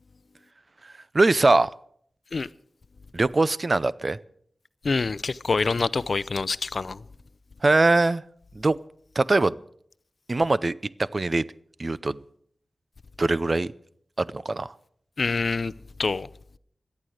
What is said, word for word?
ルイさ、うん。旅行好きなんだって？うん。結構いろんなとこ行くの好きかな。へえ、ど、例えば、今まで行った国で言うと、どれぐらいあるのかな？うーんと、